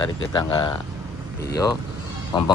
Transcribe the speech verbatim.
Tadi kita nggak video